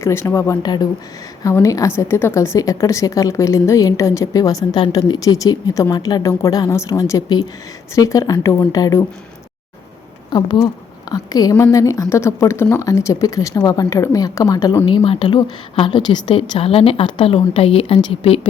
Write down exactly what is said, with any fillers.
కృష్ణబాబు అంటాడు, అవని ఆ సత్యతో కలిసి ఎక్కడ షికార్లకు వెళ్ళిందో ఏంటో అని చెప్పి వసంత అంటుంది. చీచి, మీతో మాట్లాడడం కూడా అనవసరం అని చెప్పి శ్రీకర్ అంటూ ఉంటాడు. అబ్బో, అక్క ఏమందని అంత తప్పడుతున్నావు అని చెప్పి కృష్ణబాబు అంటాడు. మీ అక్క మాటలు నీ మాటలు ఆలోచిస్తే చాలానే అర్థాలు ఉంటాయి అని చెప్పి